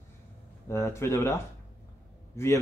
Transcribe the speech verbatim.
Uh, tweede vraag. Wie heeft